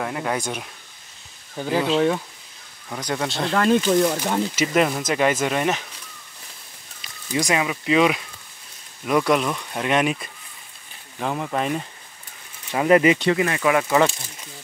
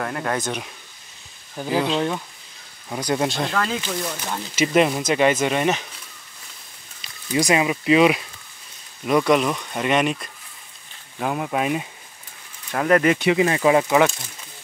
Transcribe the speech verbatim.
हैन गाइजहरु favourite हो यो हरचेतन sir organic हो यो organic टिप्दै हुनुहुन्छ गाइजहरु हैन यो चाहिँ हाम्रो प्योर लोकल हो अर्गानिक गाउँमा पाइने चाल्दा देखियो कि न कडक कडक छ